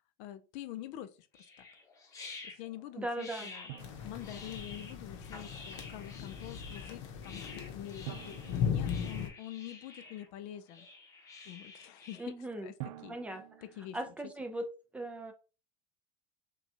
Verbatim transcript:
Э, ты его не бросишь просто так. То есть я не буду учить, Да-да-да. э, мандарин, я не буду учить, э, кан кантонский язык, потому что это мне любопытно. Нет, он он не будет мне полезен. Вот. Я не Мгм. стараюсь такие Понятно. такие А вещи учить. скажи, вот, э